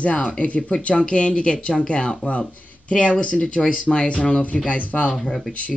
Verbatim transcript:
out. If you put junk in, you get junk out. Well, today I listened to Joyce Myers. I don't know if you guys follow her, but she